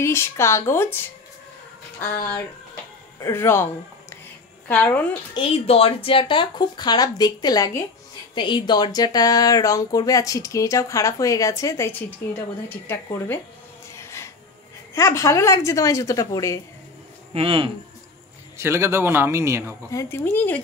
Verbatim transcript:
তিরিশ কাগজ আর রং, কারণ এই দরজাটা খুব খারাপ দেখতে লাগে, তাই এই দরজাটা রং করবে। আর ছিটকিনিটাও খারাপ হয়ে গেছে, তাই ছিটকিনিটা বোধহয় ঠিকঠাক করবে। হ্যাঁ ভালো লাগছে তোমায় জুতোটা পরে। হুম ছেলেকে দেবো না, আমি নিয়ে নেবো। হ্যাঁ তুমি নিয়ে নেবে।